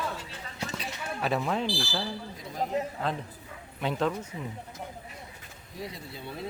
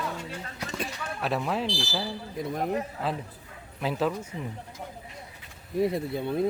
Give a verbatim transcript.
Ada main di sana. Ada main terus nih. Ini satu jam ini.